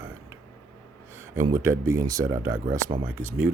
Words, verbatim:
And with that being said, I digress. My mic is muted.